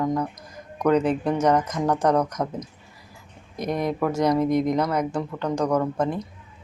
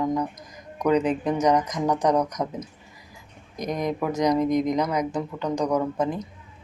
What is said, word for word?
রান্না করে দেখবেন, যারা খান না তারাও খাবেন। এই পর্যায়ে আমি দিয়ে দিলাম একদম ফুটন্ত গরম পানি।